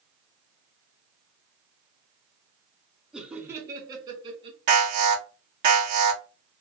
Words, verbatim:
(no speech)